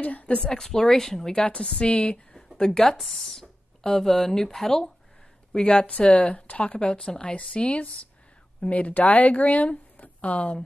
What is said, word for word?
this exploration. We got to see the guts of a new petal. We got to talk about some I Cs. We made a diagram. Um,